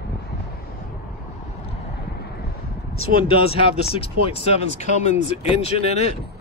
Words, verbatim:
This one does have the six point seven Cummins engine in it.